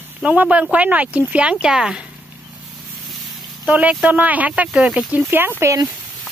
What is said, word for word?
ลงมาเบิ่งควายหน่อยกินเฟี้ยงจ้าตัวเล็กตัวน้อยฮักตะเกิดก็กินเฟี้ยงเป็น